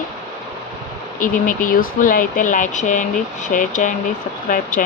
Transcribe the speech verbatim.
ఇవి మీకు యూస్ఫుల్ అయితే లైక్ చేయండి, షేర్ చేయండి, సబ్స్క్రైబ్ చేయండి.